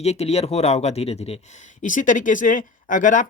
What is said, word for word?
ये क्लियर हो रहा होगा धीरे धीरे। इसी तरीके से अगर आप